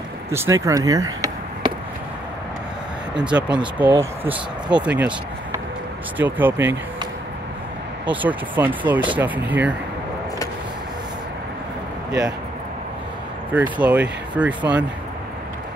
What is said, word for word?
The snake run here ends up on this bowl. This whole thing has steel coping, all sorts of fun flowy stuff in here. Yeah, very flowy, very fun.